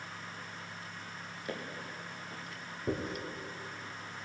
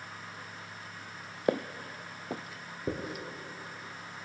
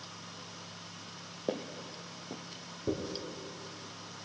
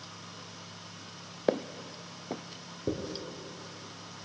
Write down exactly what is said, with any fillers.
(no speech)